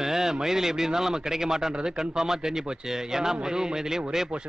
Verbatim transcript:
மைதிலி எப்படி இருந்தாலும் நமக்கு கிடைக்க மாட்டான்றது கன்ஃபார்மா தெரிஞ்சு போச்சு. ஏன்னா மது மைதிலி ஒரே போர்ஷன்